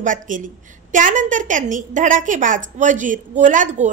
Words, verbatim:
सुरुवात केली. त्यानंतर त्यांनी धडाकेबाज, वजीर, गोलात गोल